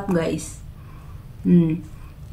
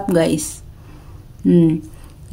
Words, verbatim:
guys. Hmm.